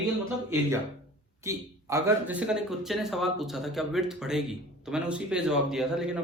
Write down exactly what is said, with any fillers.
मतलब एरिया कि अगर जैसे कल एक बच्चे ने सवाल पूछा था क्या विड्थ बढ़ेगी, तो मैंने उसी पे जवाब दिया था, लेकिन